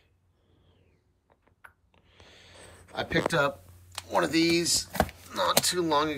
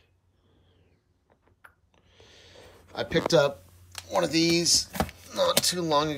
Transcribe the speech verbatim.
I picked up one of these not too long